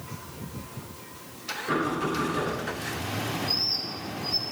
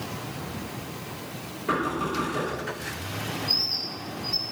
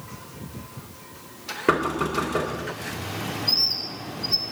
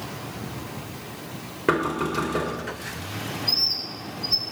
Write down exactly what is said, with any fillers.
(no speech)